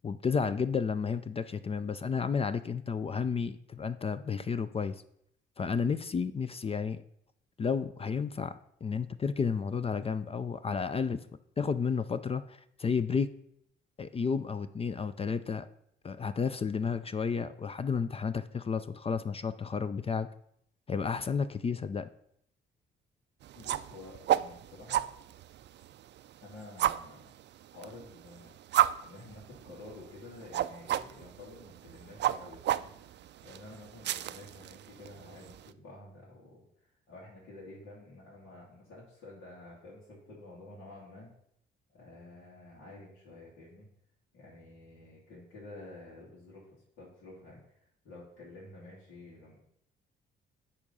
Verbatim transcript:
وبتزعل جدا لما هي متدكش اهتمام، بس انا هعمل عليك انت، وهمي تبقى انت بخير وكويس. فانا نفسي نفسي يعني لو هينفع ان انت تركن الموضوع ده على جنب، او على الاقل تاخد منه فترة زي بريك، يوم او اتنين او تلاتة، هتفصل دماغك شوية لحد ما امتحاناتك تخلص وتخلص مشروع التخرج بتاعك، هيبقى احسن لك كتير صدقني. انا حوار ان احنا ناخد قرار وكده ده يعني يعتبر ما اتكلمناش عليه. يعني انا مثلا اتكلمت كده معايا نكتب بعض، او او احنا كده ايه فاهم، انا ما ما سالتش السؤال ده، انا فاهم بس قلت الموضوع نوعا ما آه عايم شويه فاهمني. يعني كان كده الظروف ظروفها يعني، لو اتكلمنا ماشي، لو